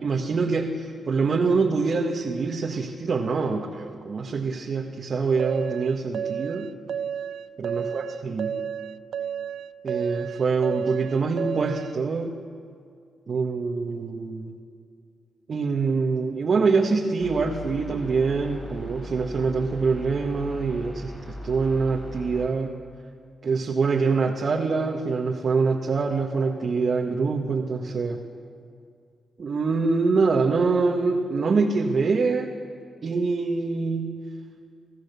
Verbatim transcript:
Imagino que por lo menos uno pudiera decidir si asistir o no, creo. Como eso quizás, quizás hubiera tenido sentido, pero no fue así. Eh, fue un poquito más impuesto. mm, y, y bueno, yo asistí, igual fui también, como sin hacerme tanto problema, y asistí, estuve en una actividad que se supone que era una charla, al final no fue una charla, fue una actividad en grupo, entonces, mm, nada, no, no me quedé y